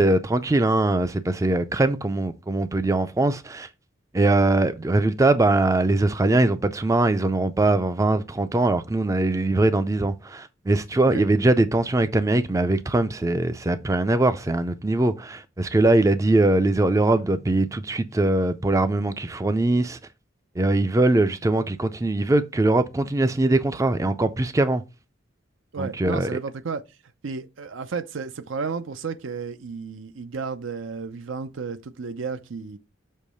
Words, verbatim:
Euh, tranquille, hein, c'est passé euh, crème, comme on, comme on peut dire en France. Et euh, résultat, bah, les Australiens, ils n'ont pas de sous-marins, ils en auront pas avant vingt ou trente ans, alors que nous, on allait les livrer dans dix ans. Mais tu vois, il y avait déjà des tensions avec l'Amérique, mais avec Trump, c'est, ça n'a plus rien à voir, c'est un autre niveau. Parce que là, il a dit euh, les, l'Europe doit payer tout de suite euh, pour l'armement qu'ils fournissent. Et euh, ils veulent justement qu'ils continuent, ils veulent que l'Europe continue à signer des contrats, et encore plus qu'avant. Ouais, Donc, non, euh, c'est n'importe quoi. Puis, euh, en fait, c'est c'est probablement pour ça qu'ils ils gardent euh, vivante euh, toute les guerres qui,